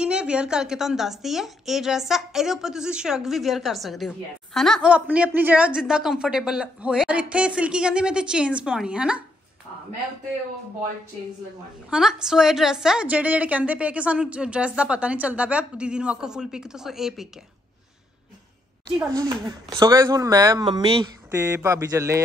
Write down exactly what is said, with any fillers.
ने वेयर करके तुहानू दसदी है ये ड्रेस है, इहदे उपर तुसीं श्रग भी वेयर कर सकते हो है ना, वो अपनी अपनी जगह जिद्दां कंफर्टेबल होए। और इत्थे सिल्की कहंदी मैं ते चेन्स पाउणी है ना, हां मैं उत्ते वो बॉल्ट चेन्स लगवानी है ना। सो ये ड्रेस है जेडे जेडे कहंदे पे कि सानू ड्रेस दा पता नहीं चलदा पिया, दीदी नू आखो फुल पिक, तो सो ये पिक है जी गल नहीं है। सो गाइस हुण मैं मम्मी ते भाभी चले